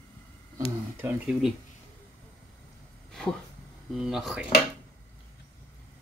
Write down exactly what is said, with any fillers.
Ừ, turn thiếu đi. Nó khỏe.